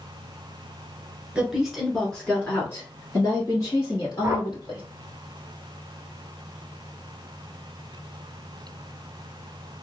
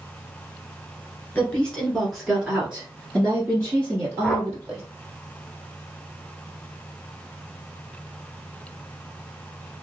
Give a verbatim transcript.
That beast in the box got out, and I have been chasing it all over the place.